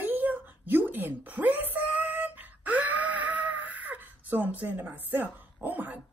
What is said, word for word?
You in prison? Ah! So I'm saying to myself, oh my